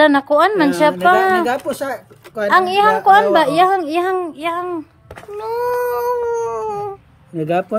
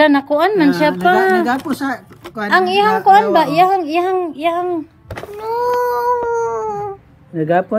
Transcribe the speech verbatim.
Nakuan man siya pa. Nagapo sa ang ihang kuan ba? Ihang ihang ihang. Nagapo